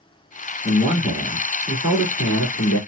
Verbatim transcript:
On one hand, he held his hands in the